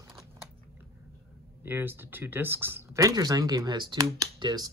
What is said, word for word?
There's the two discs. Avengers Endgame has two discs.